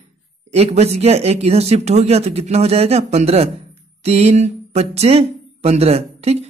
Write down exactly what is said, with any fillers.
एक बच गया, एक इधर शिफ्ट हो गया तो कितना हो जाएगा पंद्रह, तीन पच्चे पंद्रह, ठीक।